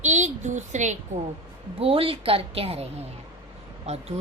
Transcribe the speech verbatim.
एक दूसरे को बोल कर कह रहे हैं और